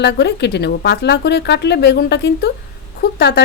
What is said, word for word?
পাতলা করে কেটে নেব। পাতলা করে কাটলে বেগুনটা কিন্তু খুব তাড়াতাড়ি